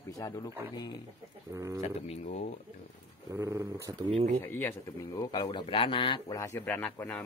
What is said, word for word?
Bisa dulu ke ini hmm. satu minggu. Hmm, satu minggu. Bisa, iya satu minggu. Kalau udah beranak, udah hasil beranak